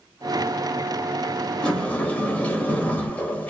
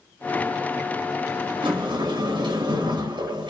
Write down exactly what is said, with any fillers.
(no speech)